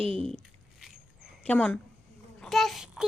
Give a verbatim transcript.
কেমন? টেস্টি।